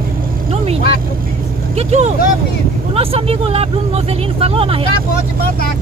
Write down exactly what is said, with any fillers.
No mínimo. Quatro pistas. Que que o, o nosso amigo lá, Bruno Novelino, falou, Marreco? Acabou de mandar.